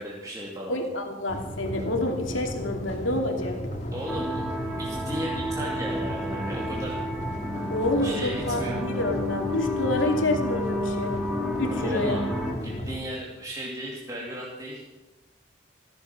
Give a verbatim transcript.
böyle bir şey falan. Uy Allah seni. Oğlum içersin onları ne olacak? Oğlum bildiğin İtalya yani. O kadar Oğlum şeye gitmiyor. Yine oradan. üç dolara içersin orada bir şey. üç euroya. Gittiğin yer şey değil, Belgrad değil.